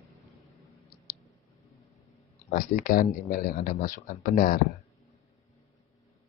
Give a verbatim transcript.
Pastikan email yang Anda masukkan benar.